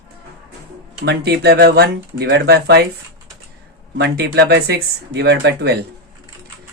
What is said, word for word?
multiply by one, divide by five, multiply by six, divide by twelve.